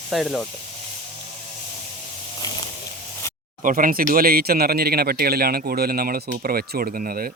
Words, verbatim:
സൈഡിലോട്ട്. അപ്പോൾ ഫ്രണ്ട്സ്, ഇതുപോലെ ഈച്ച നിറഞ്ഞിരിക്കുന്ന പെട്ടികളിലാണ് കൂടുതലും നമ്മൾ സൂപ്പർ വെച്ച് കൊടുക്കുന്നത്.